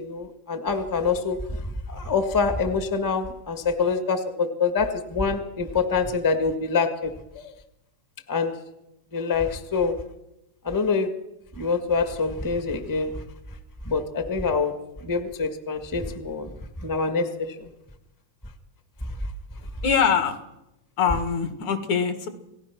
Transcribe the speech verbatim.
you know, and how we can also offer emotional and psychological support, because that is one important thing that they will be lacking and the like. So I don't know if you want to add some things again, but I think I'll be able to expatiate more in our next session. Yeah. Um. Okay. So